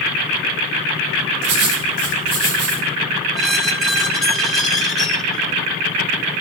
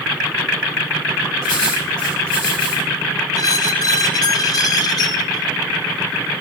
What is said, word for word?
(no speech)